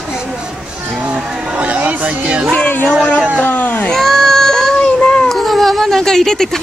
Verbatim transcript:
柔らかい。このままなんか入れて